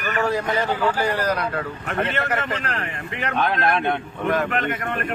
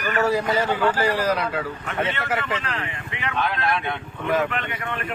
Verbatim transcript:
రెండు రోజులు ఎమ్మెల్యే మీకు రోడ్లు వేయలేదని అంటాడు.